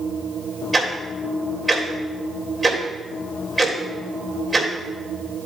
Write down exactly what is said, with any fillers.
(no speech)